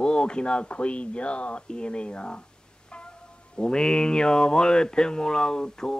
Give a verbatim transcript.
大きな恋じゃ言えねえが、おめえに暴れてもらうと